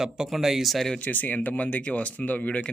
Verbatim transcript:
తప్పకుండా ఈసారి వచ్చేసి ఎంతమందికి వస్తుందో వీడియోకి